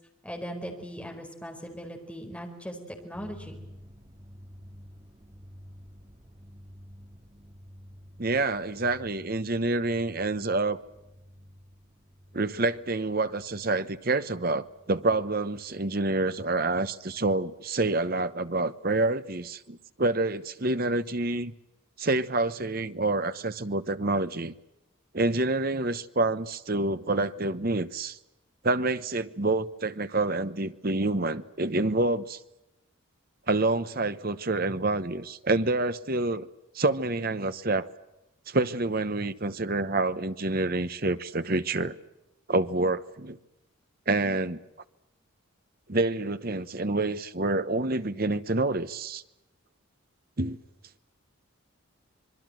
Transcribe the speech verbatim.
identity and responsibility, not just technology. Yeah, exactly. Engineering ends up reflecting what a society cares about. The problems engineers are asked to solve say a lot about priorities, whether it's clean energy, safe housing, or accessible technology. Engineering responds to collective needs. That makes it both technical and deeply human. It involves alongside culture and values. And there are still so many angles left, especially when we consider how engineering shapes the future of work and daily routines in ways we're only beginning to notice.